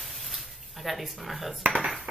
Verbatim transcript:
I got these for my husband.